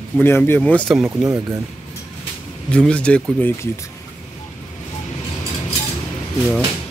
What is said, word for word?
Mniambie Monster mnakunywanga gani? Juu mimi sijai kunywa hii kitu. Yeah.